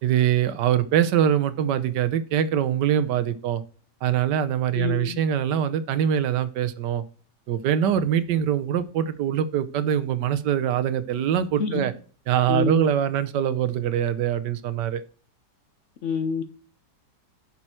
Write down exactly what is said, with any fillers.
இது அவரு பேசுறவர மட்டும் பாதிக்காது. கேட்கிற உங்களையும் பாதிக்கும். அதனால அந்த மாரியான ம். விஷயங்கள் எல்லாம் வந்து தனிமையில தான் பேசணும். வேணா ஒரு மீட்டிங் ரூம் கூட போட்டுட்டு உள்ள போய் உட்கார்ந்து உங்க மனசுல இருக்கிற ஆதங்கத்த எல்லாம் கொட்டுங்க. யாரும் ம். உங்கள வேணான்னு சொல்ல போறது கிடையாது அப்படின்னு சொன்னாரு. ம்.